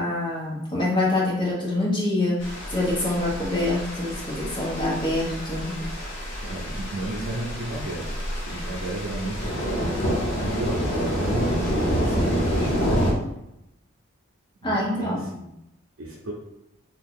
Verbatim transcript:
Como é que vai estar a temperatura no dia, se vai ter que ser um lugar coberto, se vai ter que ser um lugar aberto. No inverno fica aberto. Fica aberto é muito bom. Ah, então. Esse